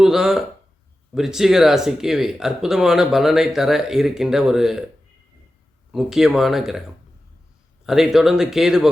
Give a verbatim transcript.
தான் விருச்சிக ராசிக்கு அற்புதமான பலனை தர இருக்கின்ற ஒரு முக்கியமான கிரகம். அதைத் தொடர்ந்து கேது